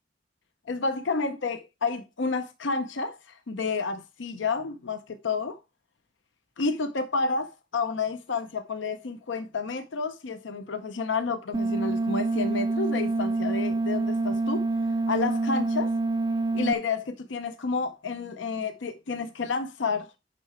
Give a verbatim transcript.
Es básicamente, hay unas canchas de arcilla, más que todo, y tú te paras a una distancia, ponle de cincuenta metros, si es semiprofesional o profesional es como de cien metros de distancia de, de donde estás tú, a las canchas. Y la idea es que tú tienes como, el, eh, te- tienes que lanzar